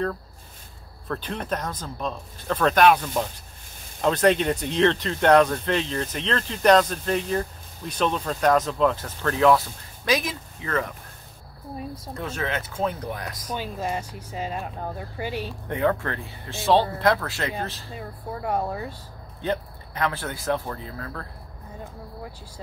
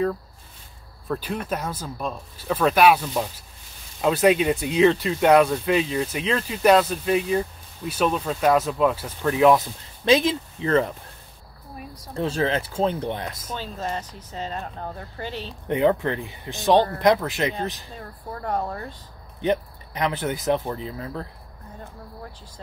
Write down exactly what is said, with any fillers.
here for two thousand bucks, or for a thousand bucks. I was thinking it's a year two thousand figure. It's a year two thousand figure. We sold it for a thousand bucks. That's pretty awesome. Megan, you're up. Coins. Those are that's coin glass. Coin glass, he said. I don't know. They're pretty. They are pretty. They're they salt were, and pepper shakers. Yeah, they were four dollars. Yep. How much do they sell for? Do you remember? I don't remember what you said.